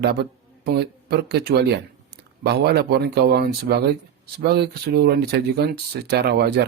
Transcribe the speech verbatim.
dapat perkecualian bahwa laporan keuangan sebagai sebagai keseluruhan disajikan secara wajar